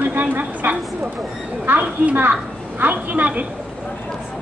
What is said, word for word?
ございました。はい、島、はい、島です。